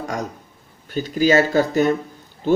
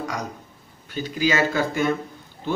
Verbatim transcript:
आल फिटकरी ऐड करते हैं तो